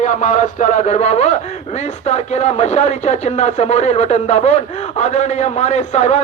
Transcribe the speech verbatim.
या महाराष्ट्राला घडवावं. वीस तारखेला मशालीच्या चिन्हासमोरील बटन दाबून आदरणीय माने साहेबांना